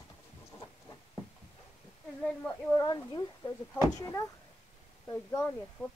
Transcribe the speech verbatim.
And then what you want to do, there's a pouch here now. So you go on your flip